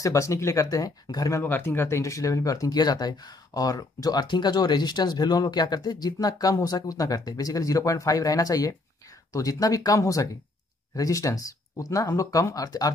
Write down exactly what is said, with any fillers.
से बचने के लिए करते हैं, घर में हम लोग अर्थिंग करते हैं, इंडस्ट्री लेवल पे अर्थिंग किया जाता है। और जो अर्थिंग का जो रेजिस्टेंस वैल्यू हम लोग क्या करते हैं, जितना कम हो सके उतना करते हैं। बेसिकली जीरो पॉइंट फाइव रहना चाहिए, तो जितना भी कम हो सके रेजिस्टेंस उतना हम लोग कम अर्थ